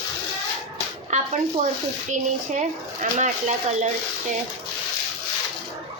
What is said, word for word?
આ પણ ફોર ફિફ્ટીની છે. આમાં આટલા કલર્સ છે.